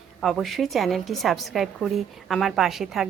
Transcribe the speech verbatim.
অবশ্যই চ্যানেলটি সাবস্ক্রাইব করে আমার পাশে থাকবেন।